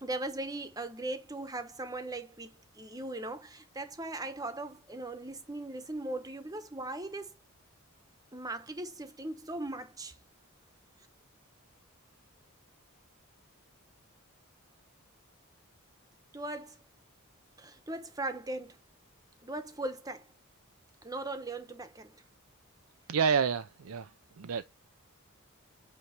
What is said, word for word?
That was very uh, great to have someone like with you, you know. That's why I thought of, you know, listening listen more to you, because why this market is shifting so much. towards towards front end, towards full stack, not only onto back end. Yeah, yeah, yeah, yeah. That